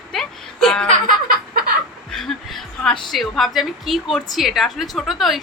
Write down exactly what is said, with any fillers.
হাসছে, ও ভাবছে আমি কি করছি, এটা আসলে ছোট তো